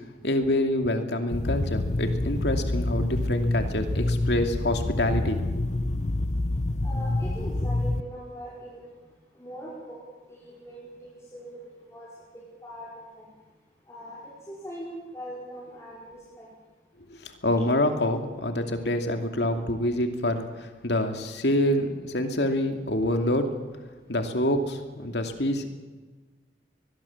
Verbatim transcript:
A very welcoming culture. It's interesting how different cultures express hospitality. Uh, it is. I remember in Morocco, the evening ceremony was a big part of it. Uh, it's a sign of welcome and respect. Oh, Morocco, uh, that's a place I would love to visit for the sheer sensory overload, the soaks, the species.